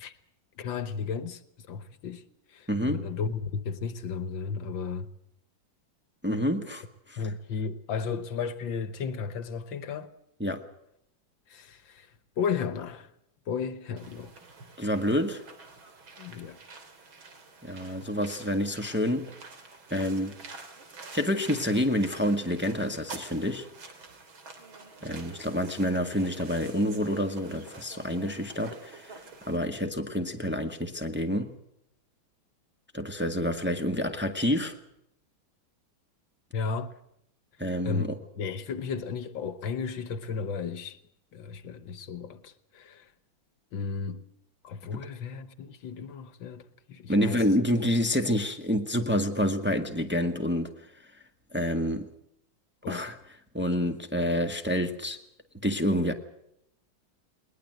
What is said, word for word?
Klar, Intelligenz ist auch wichtig. Mit einer Mhm. Dummen will ich jetzt nicht zusammen sein, aber Mhm. die, also zum Beispiel Tinker. Kennst du noch Tinker? Ja. Boy Herner. Boy Herner. Die war blöd. Ja. Ja, sowas wäre nicht so schön. Ähm, ich hätte wirklich nichts dagegen, wenn die Frau intelligenter ist als ich, finde ich. Ähm, ich glaube, manche Männer fühlen sich dabei unwohl oder so oder fast so eingeschüchtert. Aber ich hätte so prinzipiell eigentlich nichts dagegen. Ich glaube, das wäre sogar vielleicht irgendwie attraktiv. Ja. Ähm, Ähm, nee, ich würde mich jetzt eigentlich auch eingeschüchtert fühlen, aber ich, ja, ich wäre nicht so was. Mm, obwohl, wer finde ich die immer noch sehr attraktiv? Ich wenn die, weiß es wenn die, nicht. die ist jetzt nicht in- super, super, super intelligent und, ähm, und äh, stellt dich irgendwie